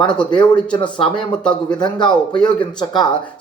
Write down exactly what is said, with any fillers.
మనకు దేవుడిచ్చిన సమయం తగు విధంగా ఉపయోగించక